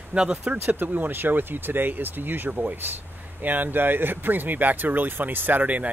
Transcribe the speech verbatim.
Now, the third tip that we want to share with you today is to use your voice. And uh, it brings me back to a really funny Saturday night